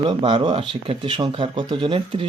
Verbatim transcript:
হলো বারো আর শিক্ষার্থীর সংখ্যা কত জনের? ত্রিশ